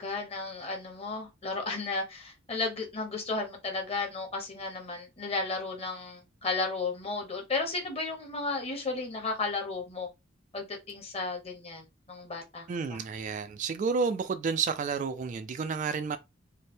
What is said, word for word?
ka ng ano mo, laruan na nalag nagustuhan mo talaga 'no, kasi nga naman nilalaro ng kalaro mo doon. Pero sino ba yung mga usually nakakalaro mo pagdating sa ganyan, nung bata ka Hmm, pa? ayan. Siguro bukod dun sa kalaro kong yun, 'di ko na nga rin ma